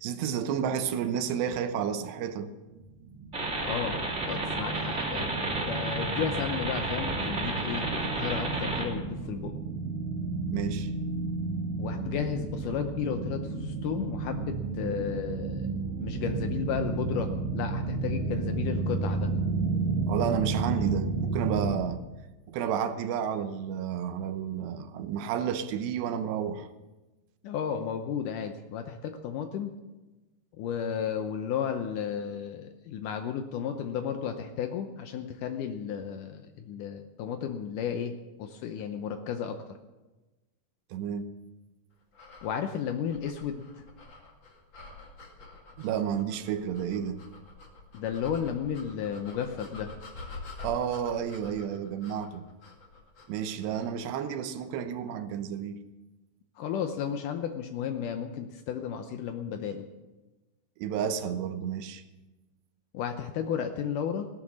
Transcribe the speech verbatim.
زيت الزيتون بحسه للناس اللي هي خايفة على صحتها. اه بس معاك حق فعلا. انت اديها سمنة بقى فاهم، تديك ايه تتهرى اكتر كده وتدوب في البق. ماشي. وهتجهز بصلايه كبيره وثلاث فصوص توم وحبه آه، مش جنزبيل بقى البودره، لا هتحتاج الجنزبيل القطع ده. اه لا، انا مش عندي ده. ممكن ابقى ممكن ابقى اعدي بقى على ال... على ال... على المحل اشتريه وانا مروح. اه موجود عادي. وهتحتاج طماطم و... واللي هو ال- المعجون الطماطم ده برضو هتحتاجه عشان تخلي ال- ال- الطماطم اللي هي ايه وصف يعني مركزة اكتر. تمام. وعارف الليمون الاسود؟ لا، ما عنديش فكرة ده ايه ده. ده اللي هو الليمون المجفف ده. اه ايوه ايوه ايوه، جمعته. ماشي، ده انا مش عندي بس ممكن اجيبه مع الجنزبيل. خلاص لو مش عندك مش مهم، يعني ممكن تستخدم عصير ليمون بداله. يبقى اسهل برضه. ماشي. وهتحتاج ورقتين لورا